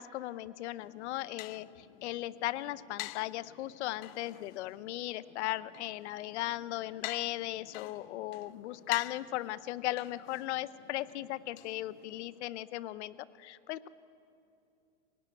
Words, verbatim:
como mencionas, ¿no? Eh, el estar en las pantallas justo antes de dormir, estar, eh, navegando en redes o o buscando información que a lo mejor no es precisa que se utilice en ese momento, pues